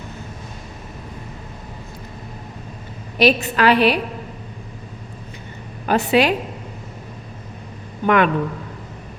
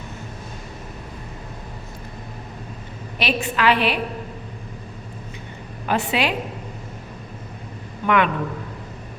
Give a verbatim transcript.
X आहे असे मानू.